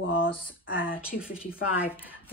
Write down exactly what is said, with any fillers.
was uh, two fifty-five.